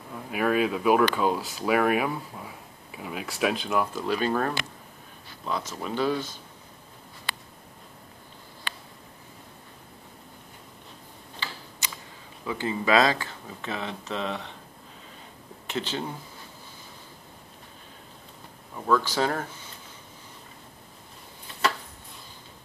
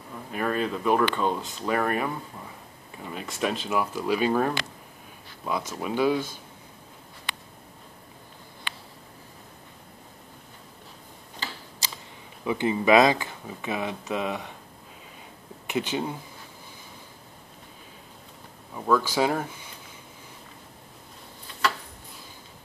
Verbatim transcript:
uh, area the builder calls solarium, uh, kind of an extension off the living room. Lots of windows. Looking back, we've got uh, kitchen, a work center.